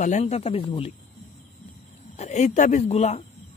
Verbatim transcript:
ল্যাংটা তাবিজ বলি। আর এই তাবিজগুলা